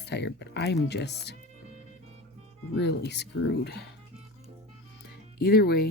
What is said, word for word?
tired, but I'm just really screwed. Either way,